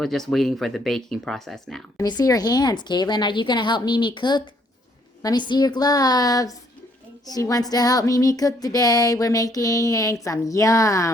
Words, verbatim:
We're just waiting for the baking process now. Let me see your hands, Kaylin. Are you going to help Mimi cook? Let me see your gloves. She wants to help Mimi cook today. We're making some yum.